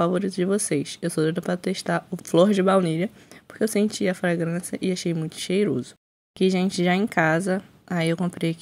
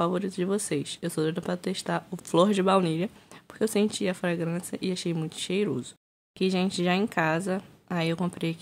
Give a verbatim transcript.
favoritos de vocês. Eu sou doida pra testar o flor de baunilha, porque eu senti a fragrância e achei muito cheiroso. Aqui, gente, já em casa, aí eu comprei aqui